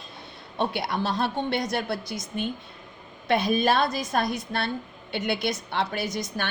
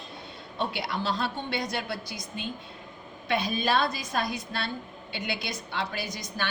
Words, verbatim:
okay, આ મહાકુંભ બે હજાર પચીસની પહેલાં જે શાહી સ્નાન એટલે કે આપણે જે સ્નાન